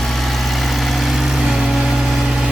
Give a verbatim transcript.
(no speech)